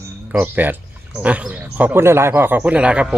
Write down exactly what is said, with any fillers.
เก้าแปดขอบคุณหลายๆพ่อขอบคุณหลายๆครับ